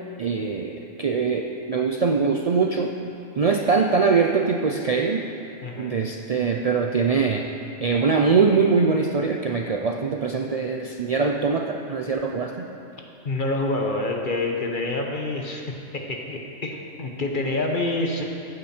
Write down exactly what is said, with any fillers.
eh, que me gusta, me gustó mucho. No es tan, tan abierto tipo Skyrim, de este, pero tiene eh, una muy, muy, muy buena historia que me quedó bastante presente. Es Nier Automata, no sé si ya lo jugaste. No lo juego, el que, que tenía mis. que tenía mis